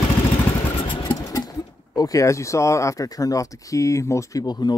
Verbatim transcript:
Okay, as you saw after I turned off the key, most people who know